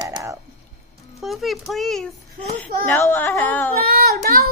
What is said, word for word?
that out. Floofy, please. Noah, help. No, no.